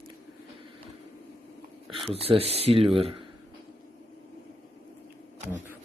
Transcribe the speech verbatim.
що це Silver. От.